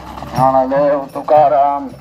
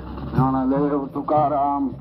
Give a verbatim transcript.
Dnyandev Tukaram